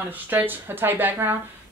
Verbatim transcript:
On a stretch, a tight background,